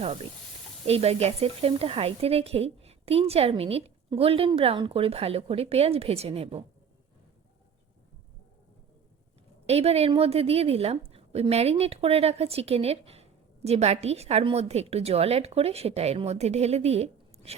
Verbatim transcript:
হবে। এইবার গ্যাসের ফ্লেমটা হাইতে রেখেই তিন চার মিনিট গোল্ডেন ব্রাউন করে ভালো করে পেঁয়াজ ভেজে নেব। এইবার এর মধ্যে দিয়ে দিলাম ওই ম্যারিনেট করে রাখা চিকেনের যে বাটি, তার মধ্যে একটু জল অ্যাড করে সেটা এর মধ্যে ঢেলে দিয়ে